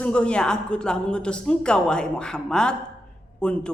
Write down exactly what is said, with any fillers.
Sungguhnya aku telah mengutus engkau wahai Muhammad untuk